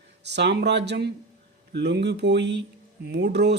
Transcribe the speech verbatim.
సామ్రాజ్యం లొంగిపోయి మూడ్రోస్